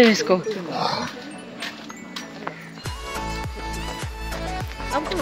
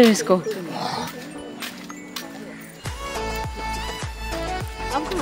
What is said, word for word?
इसको